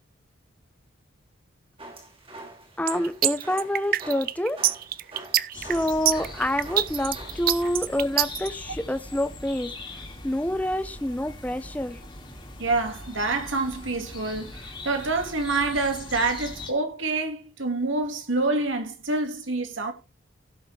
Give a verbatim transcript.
Um, if I were a turtle, so I would love to uh, love the sh- uh, slow pace. No rush, no pressure. Yes, that sounds peaceful. Turtles remind us that it's okay to move slowly and still see some.